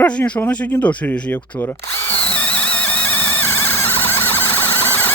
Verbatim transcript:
Враження, що вона сьогодні довше ріже, як вчора.